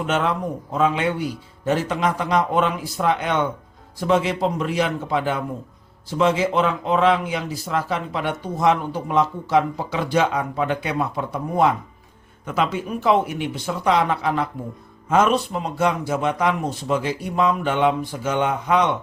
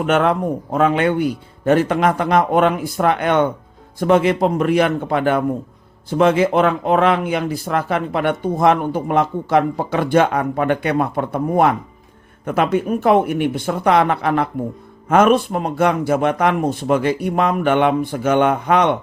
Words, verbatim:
saudaramu, orang Lewi, dari tengah-tengah orang Israel, sebagai pemberian kepadamu, sebagai orang-orang yang diserahkan kepada Tuhan untuk melakukan pekerjaan pada kemah pertemuan. Tetapi engkau ini beserta anak-anakmu harus memegang jabatanmu sebagai imam dalam segala hal